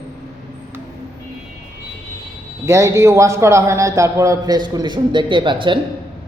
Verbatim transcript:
গাড়িটি ওয়াশ করা হয় নাই, তারপরে ফ্রেশ কন্ডিশন দেখতেই পাচ্ছেন।